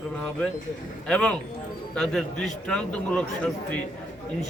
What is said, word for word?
হবে এবং তাদের দৃষ্টান্তমূলক শাস্তি